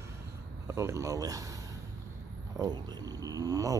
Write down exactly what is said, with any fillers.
Holy moly. Holy moly.